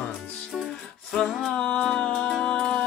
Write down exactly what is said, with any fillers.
Fly.